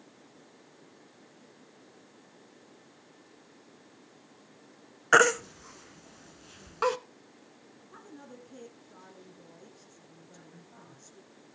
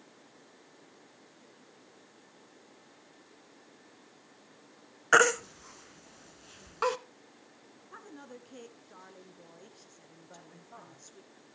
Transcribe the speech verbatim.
Have another cake, darling boy, she said in butter and sweet.